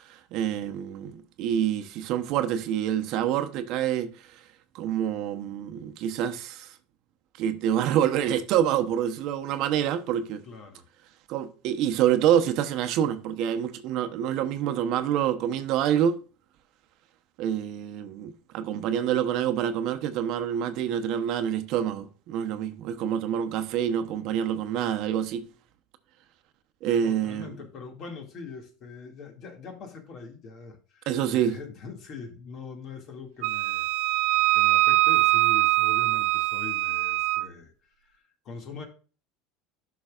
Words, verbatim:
Eh, y si son fuertes y el sabor te cae como mm, quizás que te va a revolver el estómago, por decirlo de alguna manera, porque Claro. com- y, y sobre todo si estás en ayunas, porque hay mucho, no, no es lo mismo tomarlo comiendo algo, eh, acompañándolo con algo para comer, que tomar el mate y no tener nada en el estómago. No es lo mismo. Es como tomar un café y no acompañarlo con nada, algo así. Eh, Totalmente, pero bueno, sí, este, ya, ya, ya pasé por ahí, ya, Eso sí. eh, sí, no, no es algo que me, que me afecte, sí, obviamente soy de este, consumo